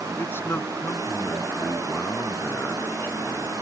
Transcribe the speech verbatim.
It's not complimentary while there.